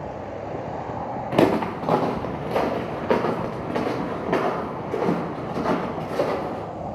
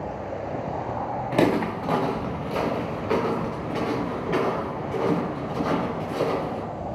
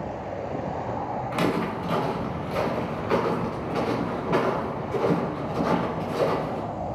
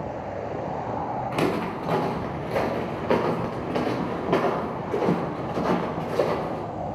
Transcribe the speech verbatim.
(no speech)